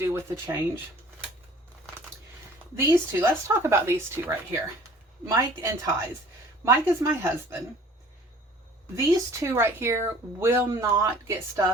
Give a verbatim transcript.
do with the change. These two, let's talk about these two right here. Mike and Ties. Mike is my husband. These two right here will not get stuck